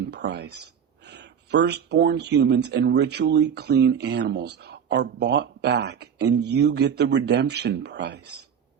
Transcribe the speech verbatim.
price. Firstborn humans and ritually clean animals are bought back, and you get the redemption price.